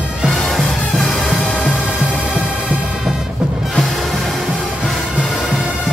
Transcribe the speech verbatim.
(no speech)